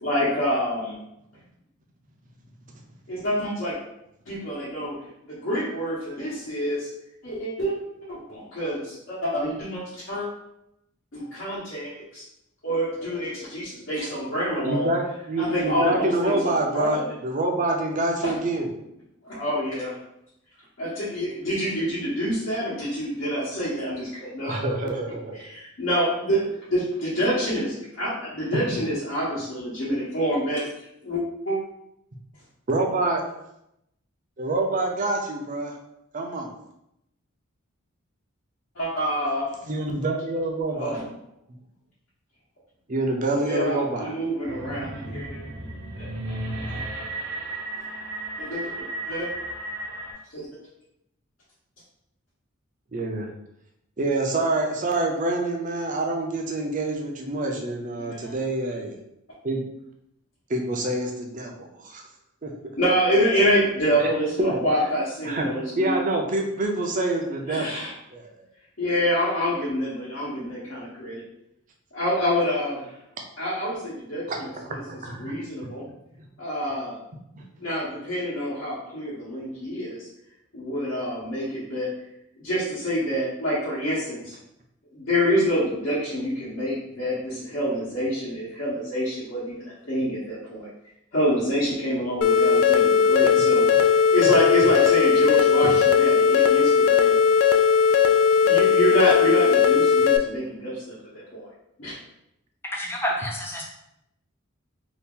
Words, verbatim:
like, um, it's not almost like people, they know the Greek word for this is, because uh, you don't turn through context or do an exegesis based on grammar. You back, you, I think you all back in the robot, bro. The robot that got you again. Oh yeah. I tell you, did you did you deduce that, or did you did I say that? I just no. No, the, the deduction is I, deduction is obviously a legitimate form, but robot, the robot got you, bro. Come on. Uh, you in the belly of the robot. Uh, you in the belly yeah, of the robot. I'm moving around here. Yeah. Yeah, sorry, sorry, Brandon, man. I don't get to engage with you much, and uh, today uh, people say it's the devil. No, it, it ain't the devil. It's my Wi-Fi signal. Yeah, I know. People, people say it's the devil. Yeah, I don't give them that. I don't give them that kind of credit. I, I would, uh, I, I would say deduction is, is reasonable. Uh, now, depending on how clear the link is, would uh, make it. But just to say that, like for instance, there is no deduction you can make that this is Hellenization if Hellenization wasn't even a thing at that point. Hellenization came along with Alexander the Great, so it's like it's like saying George Washington had an Instagram. You, you're not you're not deducing, you're just making up stuff at that point.